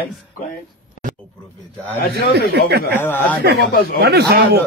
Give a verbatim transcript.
Quiet. Aproveita. Acho que não é pessoal, cara. Acho que não é pessoal.